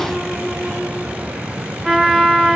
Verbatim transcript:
(no speech)